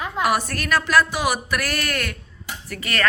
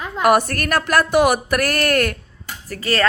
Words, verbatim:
O, sige na, plato. Three. Sige.